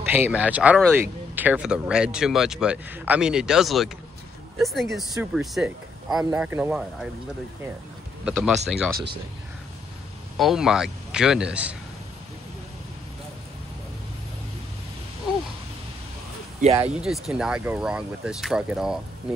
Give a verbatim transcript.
paint match. I don't really care for the red too much, but I mean, it does look, this thing is super sick. I'm not gonna lie, I literally can't. But the Mustang's also sick. Oh my goodness. Oh. Yeah, you just cannot go wrong with this truck at all. I mean,